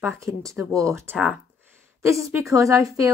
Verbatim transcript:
back into the water. This is because I feel